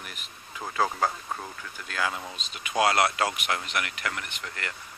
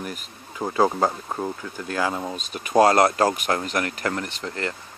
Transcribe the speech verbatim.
We're talking about the cruelty to the animals. The Twilight Dogs Home is only ten minutes from here.